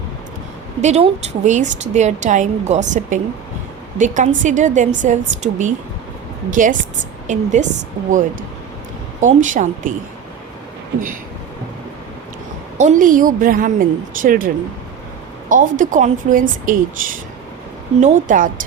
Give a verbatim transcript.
They don't waste their time gossiping. They consider themselves to be guests in this world. Om Shanti. Only you Brahmin children of the confluence age know that